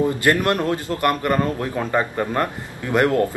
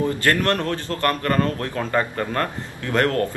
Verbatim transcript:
genuine हो, जिसको काम कराना हो वही कांटेक्ट करना, क्योंकि भाई वो ऑफिस